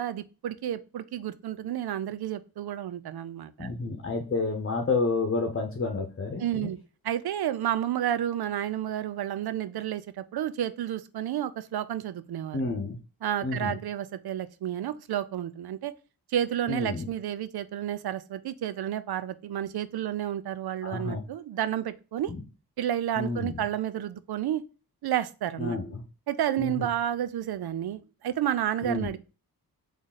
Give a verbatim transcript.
అది ఇప్పటికి, ఎప్పటికి గుర్తుంటుంది. నేను అందరికీ చెప్తూ గూడా ఉంటాననమాట. హుహు. అయితే మాతో గూడా పంచుకోండి ఒకసారి. హ్మ్. అయితే మా అమ్మమ్మ గారు, మా నాయనమ్మ గారు వాళ్ళందరూ నిద్ర లేచేటప్పుడు చేతులు జూసుకొని ఒక శ్లోకం చదువుకునేవారు. హ్మ్. ఆహ్, హుహు. కరాగ్రే వసతే లక్ష్మి అని ఒక శ్లోకం ఉంటుంది. అంటే చేతిలోనే హ్మ్. లక్ష్మీదేవి, చేతిలోనే సరస్వతి, చేతిలోనే పార్వతి మన చేతుల్లోనే ఉంటారు వాళ్ళు ఆహా! అన్నట్టు దండం పెట్టుకొని, ఇలా ఇలా అనుకోని హ్మ్. కళ్ళ మీద రుద్దుకొని లేస్తారనమాట. హ్మ్. అయితే అది నేను హుహు. బాగా చూసేదాన్ని. అయితే మా నాన్నగారిని హ్మ్. అడిగి